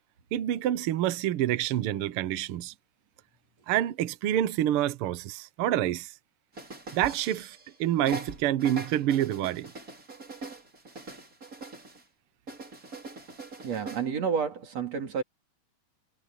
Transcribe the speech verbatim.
It becomes immersive direction general conditions and experience cinema's process, not a race. That shift in mindset can be incredibly rewarding. Yeah, and you know what? Sometimes I